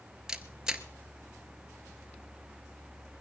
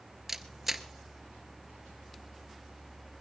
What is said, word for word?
(no speech)